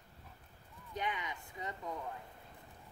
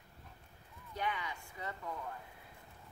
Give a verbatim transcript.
Yes, good boy.